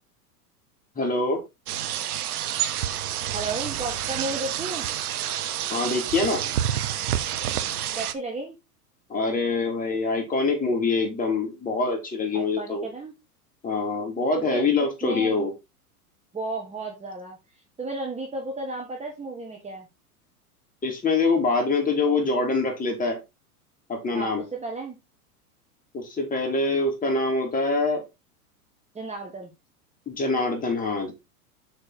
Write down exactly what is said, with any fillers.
Hello. Hello. Doctor movie देखी है? हाँ देखिए ना। कैसी लगी? अरे भाई आइकॉनिक मूवी है एकदम। बहुत अच्छी लगी मुझे तो। आइकॉनिक है ना? हाँ बहुत मतलब हैवी लव स्टोरी है इसमें वो। बहुत ज्यादा। तुम्हें रणबीर कपूर का नाम पता है इस मूवी में क्या है? इसमें देखो बाद में तो जब वो जॉर्डन रख लेता है अपना हाँ, नाम, उससे पहले उससे पहले उसका नाम होता है जनार्दन। जनार्दन। हाँ